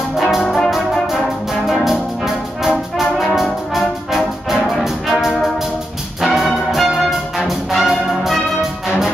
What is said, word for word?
(no speech)